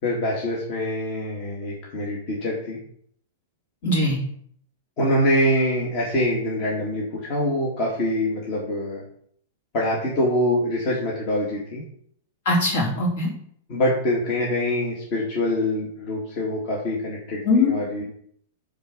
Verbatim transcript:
फिर बैचलर्स में एक मेरी टीचर थी, जी। उन्होंने ऐसे ही एक दिन रैंडमली पूछा, वो काफ़ी मतलब पढ़ाती तो वो रिसर्च मेथोडोलॉजी थी, अच्छा, ओके। बट कहीं न कहीं स्पिरिचुअल रूप से वो काफ़ी कनेक्टेड थी हुँ, और